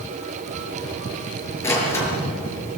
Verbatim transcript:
(no speech)